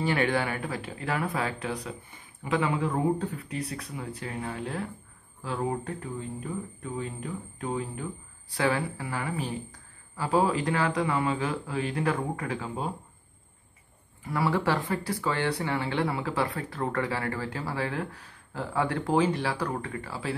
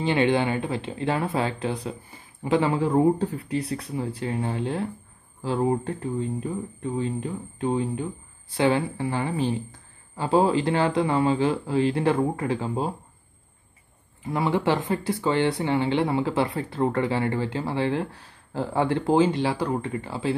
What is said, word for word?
ഇങ്ങനെ എഴുതാനായിട്ട് പറ്റും. ഇതാണ് ഫാക്ടേഴ്സ്. അപ്പം നമുക്ക് റൂട്ട് ഫിഫ്റ്റി സിക്സ് എന്ന് വെച്ച് കഴിഞ്ഞാൽ root two into two into two into seven എന്നാണ് മീനിങ്. അപ്പോൾ ഇതിനകത്ത് നമുക്ക് ഇതിൻ്റെ റൂട്ട് എടുക്കുമ്പോൾ നമുക്ക് പെർഫെക്റ്റ് സ്ക്വയേഴ്സിനാണെങ്കിൽ നമുക്ക് പെർഫെക്റ്റ് റൂട്ട് എടുക്കാനായിട്ട് പറ്റും. അതായത് അതിൽ പോയിന്റ് ഇല്ലാത്ത റൂട്ട് കിട്ടും. അപ്പോൾ